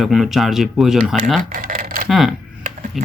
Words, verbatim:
কোনো চার্জের প্রয়োজন হয় না। হ্যাঁ,